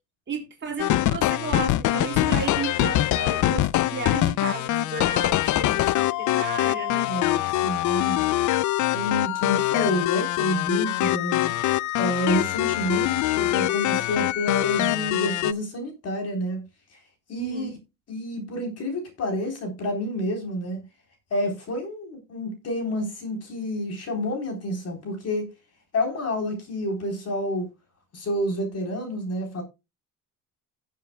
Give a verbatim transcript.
E fazer uma proposta, isso vai criar Então, eu acredito, eh, recentemente eu comecei a ter aula de defesa sanitária, né, Sim. e e por incrível que pareça, pra mim mesmo, né, eh, foi um um tema, assim, que chamou minha atenção, porque é uma aula que o pessoal, os seus veteranos, né, fa